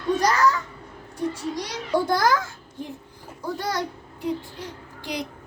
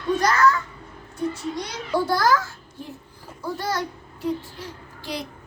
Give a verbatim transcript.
Bu da keçinin, o da o da